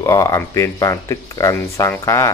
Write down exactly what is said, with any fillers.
ออัมเป็นปานตึกอันสังฆา